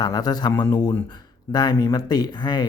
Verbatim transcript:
ศาลรัฐธรรมนูญได้มีมติให้